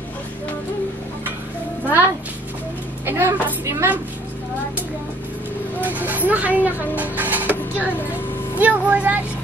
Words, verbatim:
Bah, ano ang sasabihin, ma'am? Nakain na kanina. Yogurt.